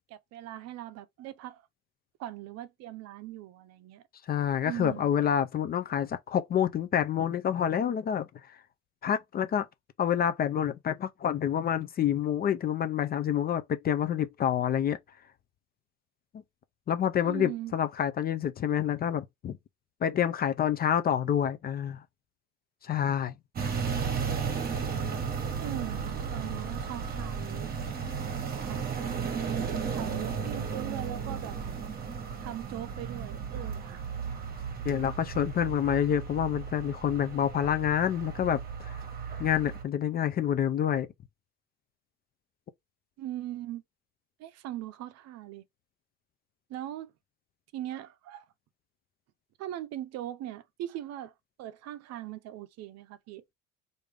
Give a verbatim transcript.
เก็บเวลาให้เราแบบได้พักผ่อนหรือว่าเตรียมร้านอยู่ อะไรอย่างเงี้ย ใช่ ก็คือแบบเอาอืม เวลา สมมุติน้องขายจาก หกโมง ถึง แปดโมง เนี่ยก็พอแล้ว แล้วก็แบบพัก แล้วก็เอาเวลา แปดโมง เนี่ยไปพักผ่อนถึงประมาณ สี่ โมง เอ๊ย ถึงประมาณ บ่ายสาม สี่ โมง ก็แบบไปเตรียมวัตถุดิบต่อ อะไรเงี้ย แล้วพอเตรียมอวัตถุดิบสำืม หรับขายตอนเย็นเสร็จ ใช่ไหม แล้วก็แบบไปเตรียมขายตอนเช้าต่อด้วย อา ใช่ เออ ตอนนี้ก็เข้าข่ายอยู่ ขายบิสกิตไปด้วย แล้วก็แบบทำโจ๊กไปด้วย เออ ว่ะ เนี่ยเราก็ชวนเพื่อนกันมาเยอะ ๆ เพราะว่ามันจะมีคนแบ่งเบาภาระงาน แล้วก็แบบงานเนี่ยมันจะได้ง่ายขึ้นกว่าเดิมด้วย อืม เอ๊ะ ฟังดูเข้าท่าเลย แล้วทีเนี้ย ถ้ามันเป็นโจ๊กเนี่ย พี่คิดว่าเปิดข้างทางมันจะโอเคไหมคะพี่?